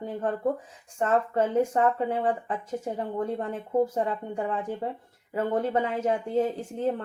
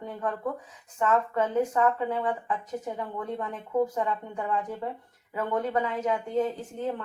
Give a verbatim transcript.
अपने घर को साफ कर ले। साफ करने के बाद अच्छे से रंगोली बने, खूब सारा अपने दरवाजे पर रंगोली बनाई जाती है। इसलिए